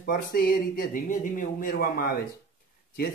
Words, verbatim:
સ્પર્શે એ રીતે ધીમે ધીમે ઉમેરવામાં આવે છે,